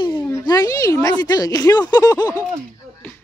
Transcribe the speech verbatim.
เฮ้ยมาสิถืออีกอยู่